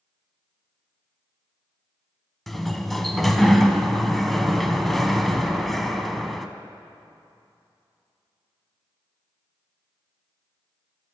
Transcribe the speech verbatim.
(no speech)